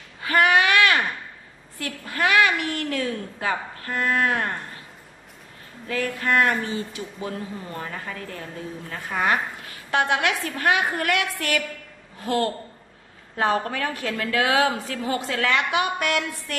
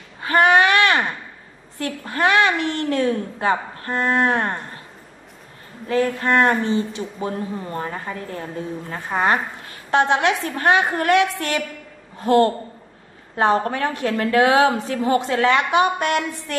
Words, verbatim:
ห้าสิบห้ามีหนึ่งกับห้าเลขห้ามีจุกบนหัวนะคะเด็กๆอย่าลืมนะคะต่อจากเลขสิบห้าคือเลขสิบหกเราก็ไม่ต้องเขียนเหมือนเดิมสิบหกเสร็จแล้วก็เป็น